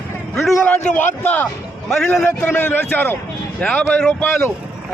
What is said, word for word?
పిడుగులాంటి వార్త మహిళల నెత్తిన మీద వేశారు. యాభై రూపాయలు